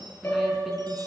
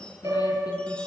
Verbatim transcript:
Where it will be